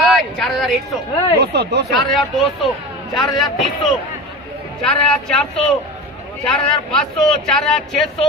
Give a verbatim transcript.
चार हजार एक सौ, दो सौ, दो चार हजार दो सौ, चार हजार तीन सौ, चार हजार चार सौ, चार हजार पाँच सौ, चार हजार छह सौ।